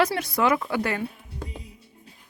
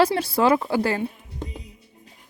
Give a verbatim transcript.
розмір сорок один.